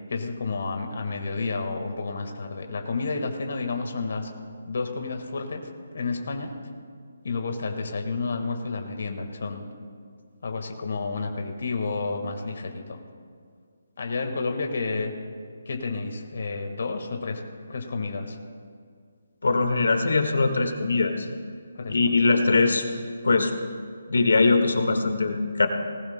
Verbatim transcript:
Es como a, a mediodía o un poco más tarde. La comida y la cena, digamos, son las dos comidas fuertes en España y luego está el desayuno, el almuerzo y la merienda, que son algo así como un aperitivo más ligerito. Allá en Colombia, ¿qué, qué tenéis? Eh, ¿dos o tres, tres comidas? Por lo general serían solo tres comidas Tres y las comidas. tres, pues diría yo que son bastante caras.